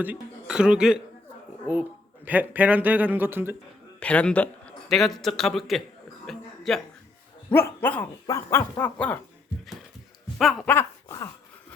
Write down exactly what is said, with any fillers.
어디? 그러게. 어, 베, 베란다에 가는 것 같은데. 베란다? 내가 진짜 가볼게. 야, 와, 와, 와, 와, 와, 와, 와, 와, 와.